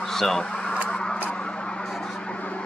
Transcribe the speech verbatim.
So